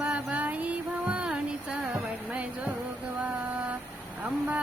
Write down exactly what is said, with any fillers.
Bai भवानीचा वडमय जोगवा Amba